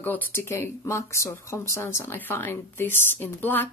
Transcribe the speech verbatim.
go to T K Maxx or Home Sense and I find this in black,